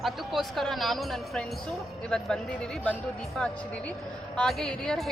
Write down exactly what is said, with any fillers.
ಅದಕ್ಕೋಸ್ಕರ ನಾನು ನನ್ನ ಫ್ರೆಂಡ್ಸು ಇವತ್ತು ಬಂದಿದ್ದೀವಿ, ಬಂದು ದೀಪ ಹಚ್ಚಿದ್ದೀವಿ. ಹಾಗೆ ಹಿರಿಯರು